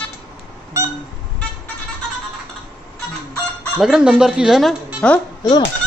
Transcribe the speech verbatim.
लग रहा है दमदार चीज़ है ना। हाँ देखो ना।